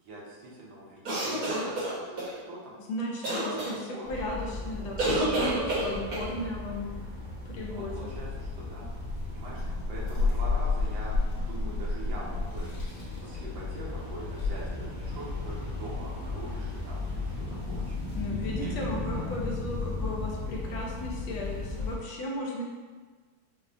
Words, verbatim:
Я действительно увидел, кто там. Значит, все порядочно, да, форме приводит. Получается, что да. Понимаешь? Поэтому два раза я думаю, даже я могу в слепоте какой-то взять этот мешок только дома, обнаружишь и там что-то хочешь. Ну, видите, вам как повезло, какой у вас прекрасный сервис. Вообще можно